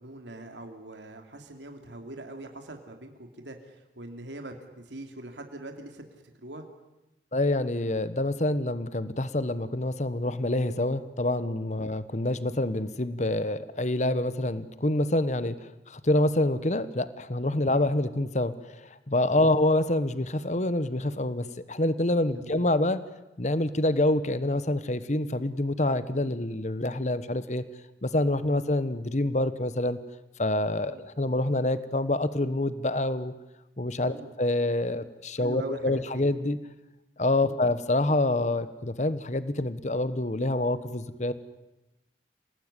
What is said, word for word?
مجنونة أو حاسس إن هي متهورة أوي حصلت ما بينكم كده، وإن هي ما بتتنسيش ولحد دلوقتي لسه بتفتكروها؟ والله يعني ده مثلًا لمّا كانت بتحصل لمّا كنا مثلًا بنروح ملاهي سوا، طبعًا ما كناش مثلًا بنسيب آه، أي لعبة مثلًا تكون مثلًا يعني خطيرة مثلًا وكده، لأ إحنا هنروح نلعبها إحنا الاتنين سوا. فآه هو مثلًا مش بيخاف أوي وأنا مش باخاف أوي، بس إحنا الاتنين لمّا بنتجمّع بقى نعمل كده جو كإننا مثلًا خايفين، فبيدّي متعة كده لل للرحلة مش عارف إيه. مثلًا رُحنا مثلًا dream park مثلًا، فإحنا لمّا رُحنا هناك طبعًا بقى قطر الموت بقى و ومش عارف إمم. آه، الشواية حلو أوي الحاجات دي. والحاجات دي. آه، فبصراحة كنت فاهم، الحاجات دي كانت بتبقى برضه ليها مواقف وذكريات.